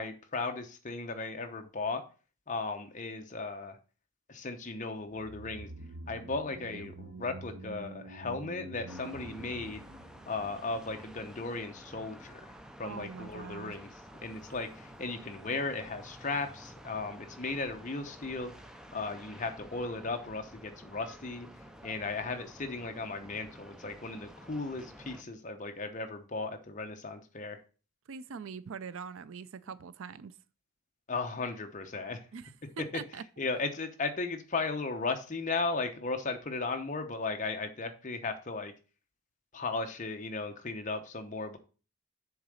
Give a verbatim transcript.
my proudest thing that I ever bought um is uh since you know the Lord of the Rings, I bought like a replica helmet that somebody made uh of like a Gondorian soldier from Oh like the my Lord of the gosh. Rings. And it's like and you can wear it, it has straps, um it's made out of real steel. Uh you have to oil it up or else it gets rusty. And I have it sitting like on my mantle. It's like one of the coolest pieces I've like I've ever bought at the Renaissance fair. Please tell me you put it on at least a couple times. A hundred percent. You know, it's it's I think it's probably a little rusty now, like or else I'd put it on more, but like I, I definitely have to like polish it, you know, and clean it up some more.